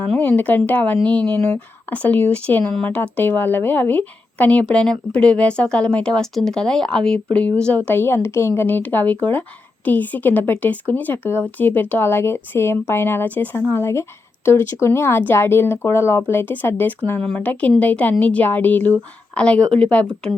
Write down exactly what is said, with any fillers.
ఎందుకంటే అవన్నీ నేను అసలు యూజ్ చేయను అనమాట, అత్తయ్య వాళ్ళవే అవి. కానీ ఎప్పుడైనా ఇప్పుడు వేసవికాలం అయితే వస్తుంది కదా, అవి ఇప్పుడు యూజ్ అవుతాయి. అందుకే ఇంకా నీట్గా అవి కూడా తీసి కింద పెట్టేసుకుని చక్కగా చీపురుతో అలాగే సేమ్ పైన అలా చేశాను, అలాగే తుడుచుకుని ఆ జాడీలను కూడా లోపలైతే సర్దేసుకున్నాను అనమాట. కింద అయితే అన్ని జాడీలు అలాగే ఉల్లిపాయ బుట్ట